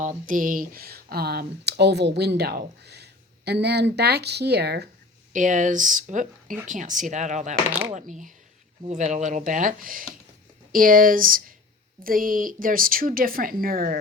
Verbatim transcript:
the um, oval window. And then back here is, whoop, you can't see that all that well, let me move it a little bit, is the, there's two different nerves.